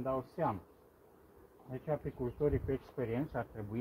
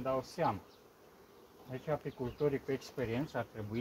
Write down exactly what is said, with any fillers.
dau seama. Aici apicultorii cu experiență ar trebui